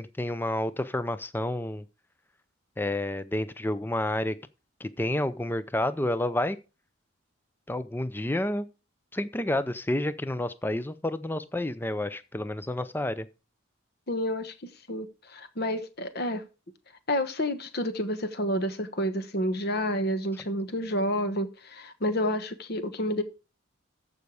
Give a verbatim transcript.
que tem uma alta formação é, dentro de alguma área que, que tenha algum mercado, ela vai algum dia ser empregada, seja aqui no nosso país ou fora do nosso país, né? Eu acho, pelo menos na nossa área. Sim, eu acho que sim. Mas, é, é, eu sei de tudo que você falou, dessa coisa assim, de, ai, a gente é muito jovem, mas eu acho que o que me